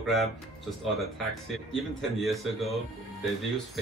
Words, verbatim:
Grab, just order taxi. Even ten years ago, they used